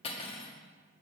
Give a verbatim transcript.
(no speech)